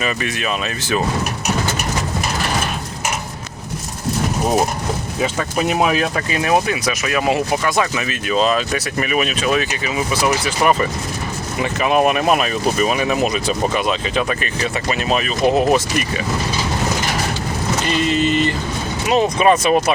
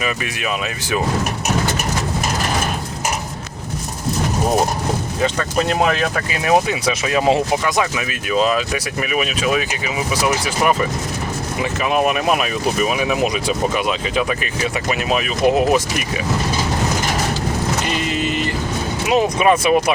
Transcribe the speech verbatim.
обезьяна, и все. О, я ж так розумію, я такий не один. Це що я можу показати на відео, а десять мільйонів чоловік, яким виписали ці штрафи, у них каналу нема на ютубі, вони не можуть це показати. Хоча таких, я так розумію, ого-го скільки. І, ну, вкратце отак.